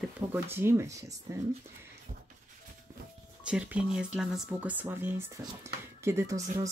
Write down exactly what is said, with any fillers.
Gdy pogodzimy się z tym, cierpienie jest dla nas błogosławieństwem. Kiedy to zrozumiemy,